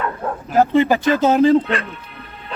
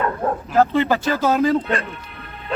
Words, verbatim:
ਜਦ ਕੋਈ ਬੱਚੇ ਉਤਾਰਨੇ ਨੂੰ ਖੋਲੋ।